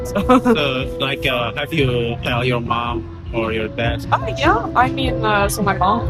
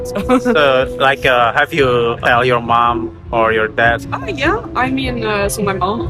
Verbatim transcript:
So, like, uh, have you tell your mom or your dad? Oh yeah, I mean, uh, so my mom